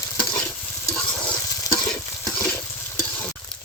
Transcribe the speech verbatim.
(no speech)